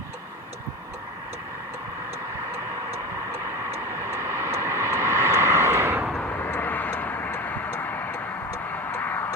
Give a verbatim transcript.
(no speech)